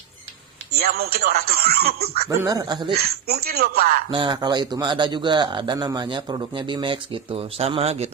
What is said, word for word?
Iya mungkin orang dulu. Bener asli. Mungkin loh Pak. Nah kalau itu mah ada juga, ada namanya produknya Bimax gitu, sama gitu.